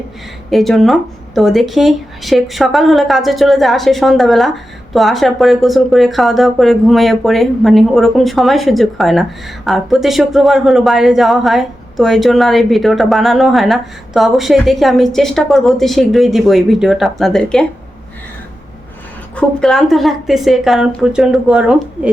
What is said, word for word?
এই জন্য। তো দেখি সে সকাল হলে কাজে চলে যায়, আসে সন্ধ্যাবেলা, তো আসার পরে গোসল করে খাওয়া দাওয়া করে ঘুমিয়ে পড়ে, মানে ওরকম সময় সুযোগ হয় না। আর প্রতি শুক্রবার হলো বাইরে যাওয়া হয়, তো এই জন্য আর এই ভিডিওটা বানানো হয় না। তো অবশ্যই দেখি আমি চেষ্টা করবো অতি শীঘ্রই দিব এই ভিডিওটা আপনাদেরকে। খুব ক্লান্ত লাগতেছে কারণ প্রচণ্ড গরম।